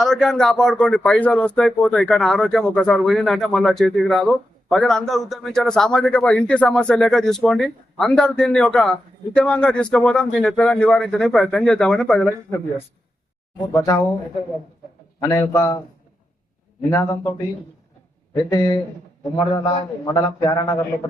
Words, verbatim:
ఆరోగ్యాన్ని కాపాడుకోండి. పైసలు వస్తాయి పోతాయి, కానీ ఆరోగ్యం ఒకసారి పోయిందంటే మళ్ళీ చేతికి రాదు. ప్రజలు అందరూ ఉద్యమించాలి. సామాజిక ఇంటి సమస్య లేక తీసుకోండి. అందరూ దీన్ని ఒక ఉద్యమంగా తీసుకుపోతాం. దీన్ని ఎత్తగా నివారించడానికి ప్రయత్నం చేద్దామని ప్రజలకు విజ్ఞప్తి చేస్తాం. బచావో అనే ఒక నినాదంతో అయితే ఉమ్మడి మండలం ప్యారానగర్ లో